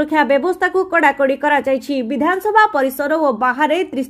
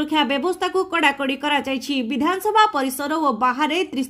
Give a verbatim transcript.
सुरक्षा व्यवस्था को कड़ाकड़ी करा जायछि। विधानसभा परिसर और बाहर